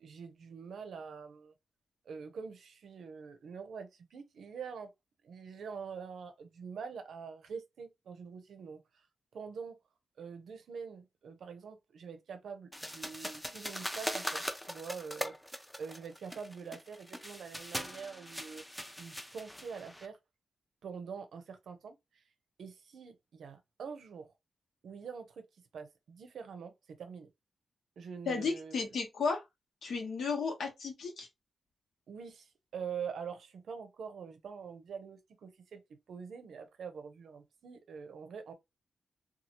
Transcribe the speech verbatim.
j'ai du mal à, mmh, heu, comme je suis, heu, neuroatypique, il y a un il j'ai un un du mal à rester dans une routine. Donc pendant, heu, deux semaines, heu, par exemple, je vais être capable de si j'ai une tâche à faire, tu vois? Heu heu, je vais être capable de la faire exactement de la même manière ou, ou penser à la faire pendant un certain temps. Et s'il y a un jour où il y a un truc qui se passe différemment, c'est terminé. Je Tu as dit que tu ne étais quoi? Tu es neuroatypique? Oui, heu, alors je suis pas encore, heu, j'ai pas un diagnostic officiel qui est posé, mais après avoir vu un psy, heu, en vrai, en